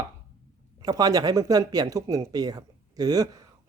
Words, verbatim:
กระพรอยากให้เพื่อนๆเปลี่ยนทุกหนึ่งปีครับหรือ